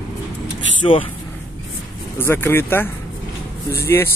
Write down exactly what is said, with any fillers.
Все закрыто здесь.